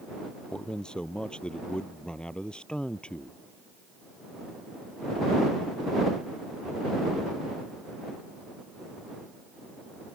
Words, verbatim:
or in so much that it would run out of the stern tube.